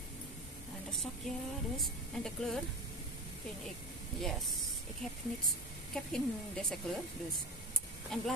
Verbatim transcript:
En dat zakje dus. En de kleur vind ik, yes. Ik heb niets, ik heb geen deze kleur dus. En